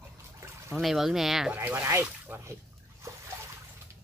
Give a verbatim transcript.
Con này bự nè. Qua đây, qua đây, qua đây.